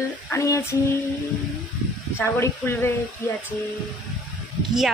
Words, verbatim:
আনিয়েছি, সাগরিক খুলবে কি আছে কি